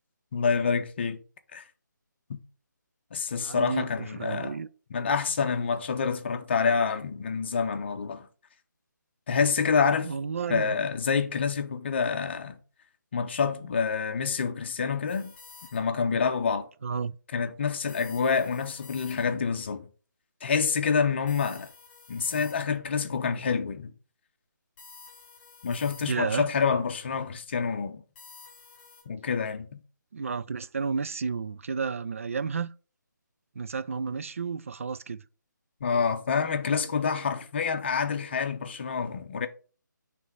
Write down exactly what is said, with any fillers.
الله يبارك فيك. بس الصراحة عادي مش كان آه، قوي. من أحسن الماتشات اللي اتفرجت عليها من زمن والله. تحس كده عارف، والله. آه، زي الكلاسيكو كده، آه، ماتشات آه، ميسي وكريستيانو كده لما كانوا بيلعبوا بعض. اه. كانت نفس الأجواء ونفس كل الحاجات دي بالظبط. تحس كده إن هما من ساعة آخر كلاسيكو كان حلو يعني. ما شفتش ماتشات ياه. حلوة لبرشلونة وكريستيانو وكده يعني. ما هو كريستيانو وميسي وكده من ايامها، من ساعة ما هم مشيوا فخلاص كده. اه فاهم، الكلاسيكو ده حرفيا أعاد الحياة لبرشلونة وريال.